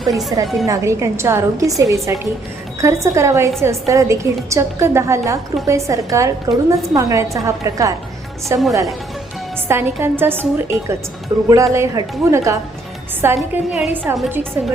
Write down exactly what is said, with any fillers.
परिसरातील नागरिकांच्या आरोग्य सेवेसाठी खर्च करावायचे असताना देखील चक्क दहा लाख रुपये सरकारकडूनच मागण्याचा हा प्रकार समोर आलाय। स्थानिकांचा सूर एकच, रुग्णालय हटवू नका। स्थानिकांनी आणि सामाजिक संघटना